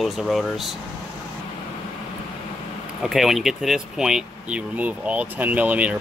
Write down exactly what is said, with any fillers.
close the rotors. Okay, when you get to this point, you remove all ten millimeter